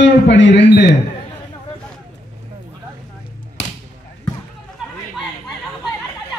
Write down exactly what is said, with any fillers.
பணி ரெண்டு